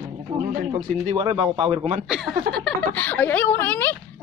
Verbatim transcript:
Uno din pag sindi wala bago power ko man. Ay ay uno ini.